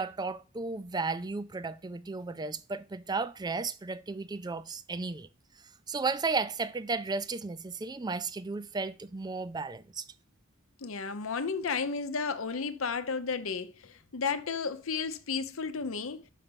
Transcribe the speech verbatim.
are taught to value productivity over rest, but without rest, productivity drops anyway. So once I accepted that rest is necessary, my schedule felt more balanced. Yeah, morning time is the only part of the day that uh, feels peaceful to me.